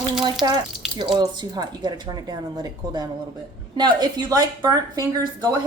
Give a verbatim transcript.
like that, your oil's too hot. You got to turn it down and let it cool down a little bit. Now, if you like burnt fingers, go ahead